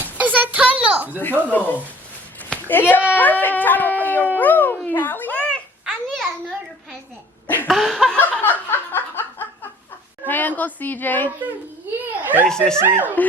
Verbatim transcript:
It's a tunnel. It's a tunnel. It's Yay. a perfect tunnel for your room, Callie. I need another present. Hey, Uncle C J. Yeah. Hey, Sissy.